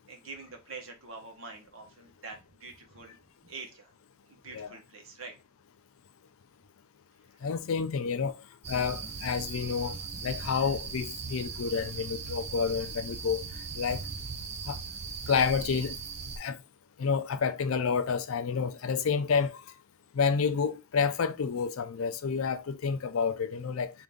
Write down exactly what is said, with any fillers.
uh, giving the pleasure to our mind of that beautiful area, beautiful Yeah. place, right? And same thing, you know, uh, as we know, like how we feel good and when we talk about it, when we go, like uh, climate change, uh, you know, affecting a lot us, and you know, at the same time, when you go prefer to go somewhere, so you have to think about it, you know, like